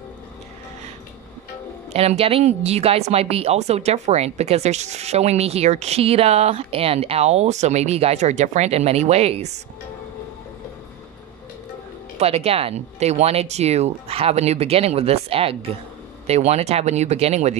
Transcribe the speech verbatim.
And I'm getting, you guys might be also different because they're showing me here cheetah and owl. So maybe you guys are different in many ways. But again, they wanted to have a new beginning with this egg. They wanted to have a new beginning with